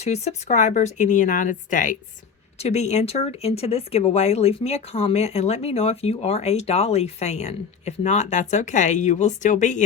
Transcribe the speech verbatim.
two subscribers in the United States. To be entered into this giveaway, leave me a comment and let me know if you are a Dolly fan. If not, that's okay. You will still be